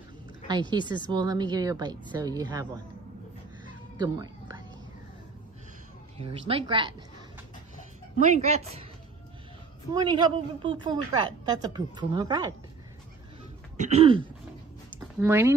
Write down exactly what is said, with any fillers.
I, he says, well, let me give you a bite. So you have one. Good morning, buddy. Here's my Grat. Morning, Grats. Morning, how about a poop from a Grat? That's a poop from a Grat. Morning.